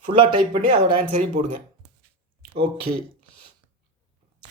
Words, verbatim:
ஃபுல்லாக டைப் பண்ணி அதோட ஆன்சரையும் போடுங்க. ஓகே.